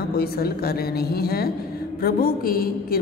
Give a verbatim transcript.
कोई सल कार्य नहीं है। प्रभु की